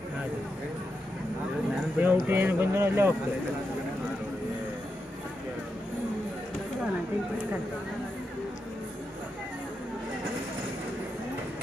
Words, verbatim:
out ചെയ്യാൻ കൊണ്ടല്ല of